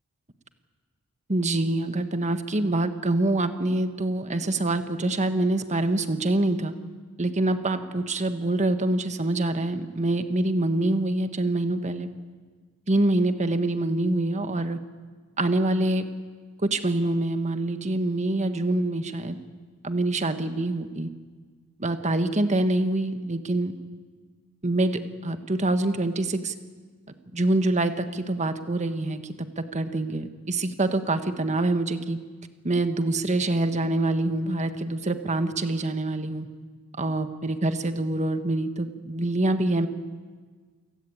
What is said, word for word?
जी, अगर तनाव की बात कहूँ आपने तो ऐसा सवाल पूछा शायद मैंने इस बारे में सोचा ही नहीं था। लेकिन अब आप पूछ रहे बोल रहे हो तो मुझे समझ आ रहा है। मैं मेरी मंगनी हुई है चंद महीनों पहले, तीन महीने पहले मेरी मंगनी हुई है और आने वाले कुछ महीनों में मान लीजिए मई या जून में शायद अब मेरी शादी भी होगी। अ, तारीखें तय नहीं हुई लेकिन मिड अ, ट्वेंटी ट्वेंटी सिक्स जून-जुलाई तक की तो बात हो रही है कि तब तक कर देंगे। इसी का तो काफ़ी तनाव है मुझे कि मैं दूसरे शहर जाने वाली हूँ, भारत के दूसरे प्रांत चली जाने वाली हूँ। अ, मेरे घर से दूर और मेरी तो बिल्लियाँ भी हैं।